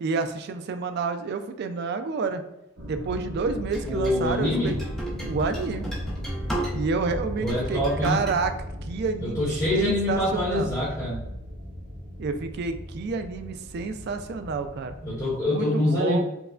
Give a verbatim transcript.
E assistindo semanal, eu fui terminar agora. Depois de dois meses que lançaram, eu fui o anime. E eu realmente fiquei, top, caraca, que anime. Eu tô cheio de anime pra atualizar, cara. Eu fiquei, que anime sensacional, cara. Eu tô, eu tô com uns animes.